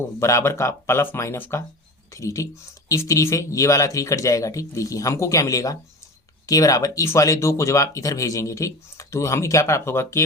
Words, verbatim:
बराबर का plus minus का थ्री। ठीक, इस थ्री से ये वाला थ्री कट जाएगा। ठीक, देखिए हमको क्या मिलेगा, के बराबर इस वाले दो को जब आप इधर भेजेंगे, ठीक, तो हमें क्या प्राप्त होगा, के